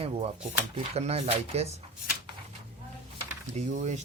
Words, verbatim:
वो आपको कंप्लीट करना है। Like S D you